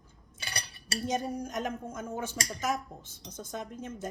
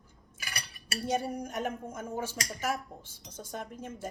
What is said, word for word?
Di niya rin alam kung anong oras matatapos. Masasabi niya,